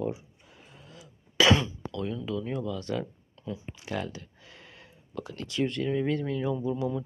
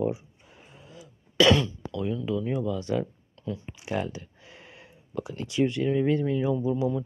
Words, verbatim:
Oyun donuyor bazen. Hı, geldi. Bakın iki yüz yirmi bir milyon vurmamın